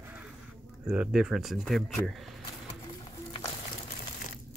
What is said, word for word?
the difference in temperature.